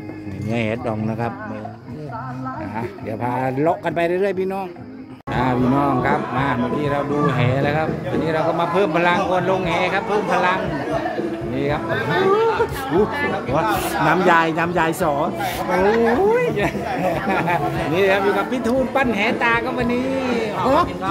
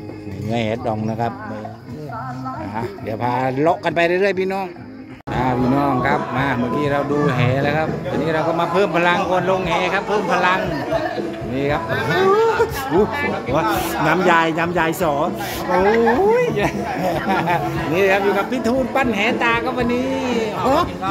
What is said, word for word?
เนื้อเห็ดดองนะครับอ่ะเดี๋ยวพาเลาะกันไปเรื่อยๆพี่น้องอ่าพี่น้องครับมาเมื่อกี้เราดูแหแล้วครับอันนี้เราก็มาเพิ่มพลังก่อนลงแหครับเพิ่มพลังนี่ครับน้ำยายน้ำยายสอโอ้ยนี่ครับอยู่กับพี่ทูนปั้นแหตาก็วันนี้